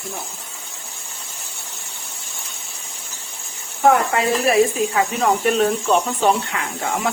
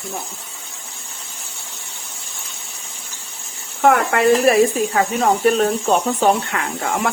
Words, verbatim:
พี่น้องทอดไปเรื่อยๆสิค่ะพี่น้องจนเหลืองกรอบทั้งสองข้างก็เอามา